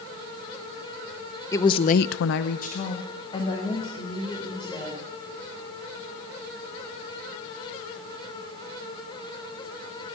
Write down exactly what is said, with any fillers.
It was late when I reached home, and I went immediately to bed.